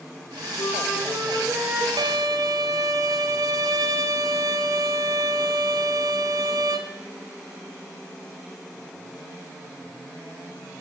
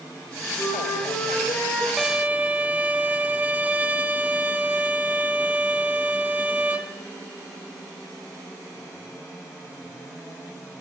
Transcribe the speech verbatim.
(no speech)